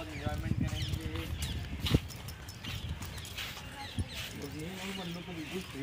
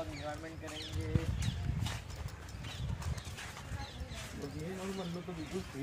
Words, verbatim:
Enjoyment करेंगे। और बिल्कुल